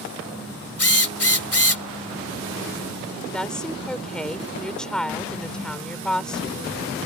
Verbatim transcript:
Thus in croquet, and a child in a town near Boston.